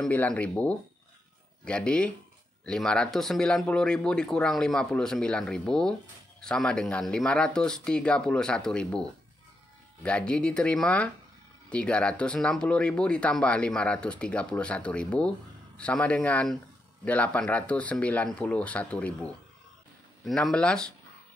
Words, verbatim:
sembilan ribu. Jadi lima ratus sembilan puluh ribu dikurang lima puluh sembilan ribu sama dengan lima ratus tiga puluh satu ribu. Gaji diterima tiga ratus enam puluh ribu ditambah lima ratus tiga puluh satu ribu sama dengan delapan ratus sembilan puluh satu ribu. enam belas.